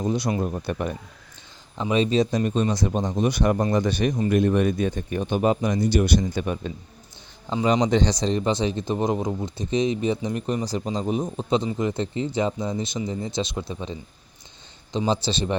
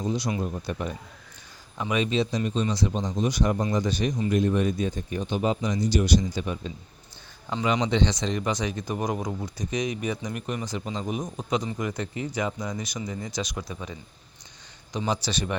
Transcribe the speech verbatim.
গুলো সংগ্রহ করতে পারেন। আমরা এই ভিয়েতনামি কই মাছের পোনাগুলো সারা বাংলাদেশে হোম ডেলিভারি দিয়ে থাকি, অথবা আপনারা নিজেও এসে নিতে পারবেন। আমরা আমাদের হ্যাচারির বাছাইকৃত বড় বড় বুট থেকে এই ভিয়েতনামি কই মাছের পোনাগুলো উৎপাদন করে থাকি, যা আপনারা নিঃসন্দেহে নিয়ে চাষ করতে পারেন। তো মাছ চাষি ভাই